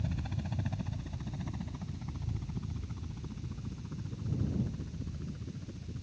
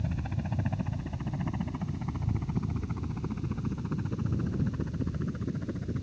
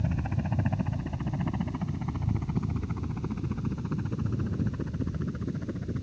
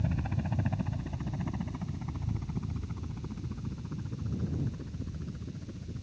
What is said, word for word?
(no speech)